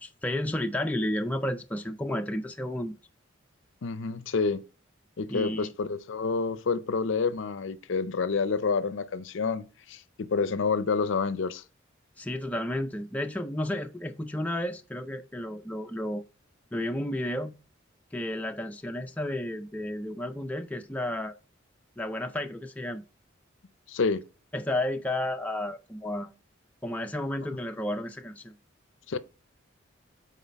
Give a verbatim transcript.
Fue en solitario y le dieron una participación como de treinta segundos. Ujú, sí, y que pues Y por eso fue el problema y que en realidad le robaron la canción y por eso no volvió a los Avengers. sí, totalmente. De hecho, no sé, esc- escuché una vez, creo que, que lo, lo, lo, lo vi en un video, que la canción esta de, de, de un álbum de él, que es la, la Buena Fight, creo que se llama, Sí, está dedicada a como a, como a ese momento en que le robaron esa canción. sí,